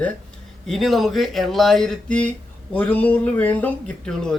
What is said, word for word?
ഇനി നമുക്ക് എണ്ണായിരത്തി ഒരുന്നൂറിൽ വീണ്ടും ഗിഫ്റ്റുകൾ വരും.